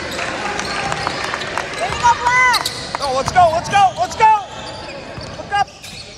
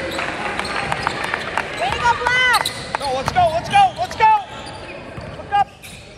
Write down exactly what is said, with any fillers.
Way to go, Black! Go, let's go, let's go, let's go!